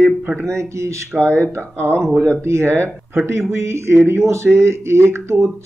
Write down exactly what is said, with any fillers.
फटने की शिकायत आम हो जाती है। फटी हुई एड़ियों से एक तो